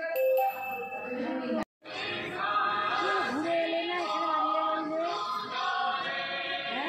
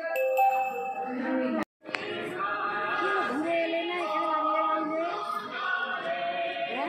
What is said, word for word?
ঘুরে এলে না এখানে বানিয়ে বানিয়ে হ্যাঁ